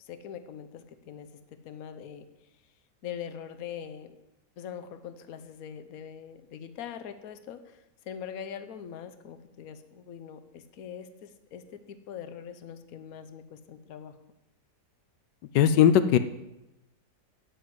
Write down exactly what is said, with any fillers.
Sé que me comentas que tienes este tema de, del error de, pues a lo mejor con tus clases de, de, de guitarra y todo esto. Sin embargo, hay algo más como que tú digas, uy, no, es que este, este tipo de errores son los que más me cuestan trabajo. Yo siento que